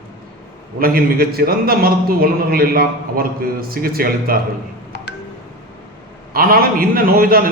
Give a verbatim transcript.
உலகின் மிகச்சிறந்த மருத்துவ வல்லுநர்கள் எல்லாம் அவருக்கு சிகிச்சை அளித்தார்கள். ஆனாலும் இன்ன நோய்தான்